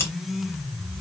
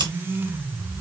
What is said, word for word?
(no speech)